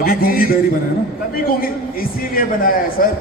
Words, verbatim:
कभी गूंगी बहरी बनाया ना, कभी गूंगी इसीलिए बनाया है सर।